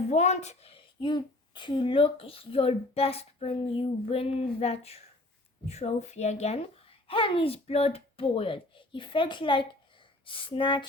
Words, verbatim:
want you to look your best when you win that tr- trophy again. Henry's blood boiled. He felt like snatched